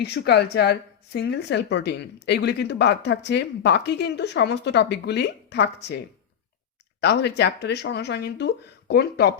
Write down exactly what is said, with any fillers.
Tissue culture, single cell protein, এইগুলি কিন্তু বাদ থাকছে, বাকি কিন্তু সমস্ত টপিকগুলি থাকছে। তাহলে চ্যাপ্টারের সঙ্গে সঙ্গে কিন্তু কোন টপিক